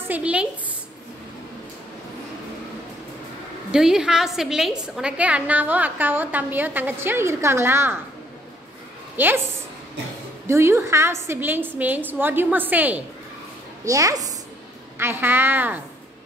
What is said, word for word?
siblings? Do you have siblings? உனக்கு அண்ணாவோ அக்காவோ தம்பியோ தங்கச்சியோ இருக்காங்களா? Yes? Do you have siblings means what you must say? Yes, I have.